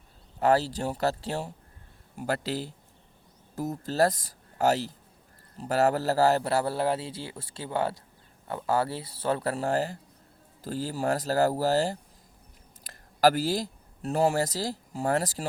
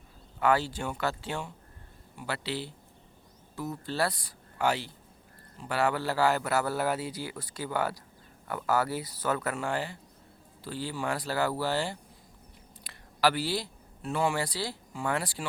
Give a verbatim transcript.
आई ज्यों का त्यों बटे टू प्लस आई बराबर लगा है, बराबर लगा दीजिए। उसके बाद अब आगे सॉल्व करना है, तो ये माइनस लगा हुआ है। अब ये नौ में से माइनस की